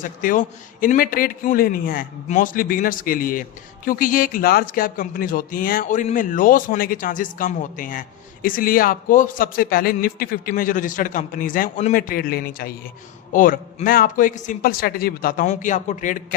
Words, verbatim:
सकते हो। इनमें ट्रेड क्यों लेनी है मोस्टली बिगिनर्स के लिए, क्योंकि ये एक लार्ज कैप कंपनीज होती हैं और इनमें लॉस होने के चांसेस कम होते हैं। इसलिए आपको सबसे पहले निफ्टी फिफ्टी में जो रजिस्टर्ड कंपनीज हैं उनमें ट्रेड लेनी चाहिए। और मैं आपको एक सिंपल स्ट्रैटेजी बताता हूँ कि आपको ट्रेड